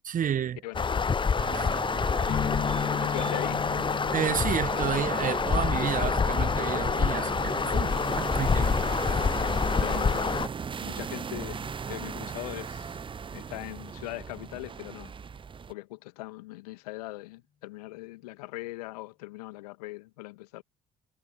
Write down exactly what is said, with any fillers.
Sí. Y bueno, ¿tú qué haces ahí? Eh, sí, estoy eh, toda mi vida básicamente he vivido aquí, así que pues, sí, tranquilo. Claro, mucha gente que he cruzado es, está en ciudades capitales, pero no, porque justo están en esa edad de terminar eh, la carrera o terminaron la carrera para empezar.